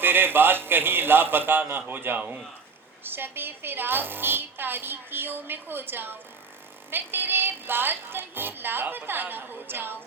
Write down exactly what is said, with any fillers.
तेरे बाद कहीं लापता न हो जाऊं, शबे फिराक की तारीकियों में खो जाऊं, मैं तेरे बाद कहीं लापता न हो जाऊं।